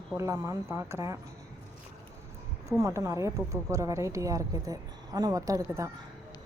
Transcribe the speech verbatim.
போடலாமான்னு பார்க்குறேன். பூ மட்டும் நிறைய பூ பூக்கிற வெரைட்டியாக இருக்குது, ஆனால் ஒத்தடுக்கு தான்.